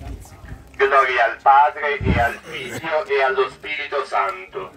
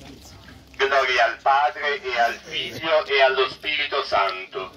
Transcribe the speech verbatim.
Gloria al Padre e al Figlio e allo Spirito Santo.